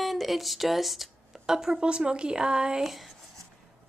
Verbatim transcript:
And it's just a purple smoky eye.